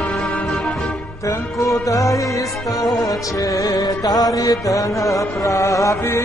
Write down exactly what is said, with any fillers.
Tăncu da istoče, dari da napravi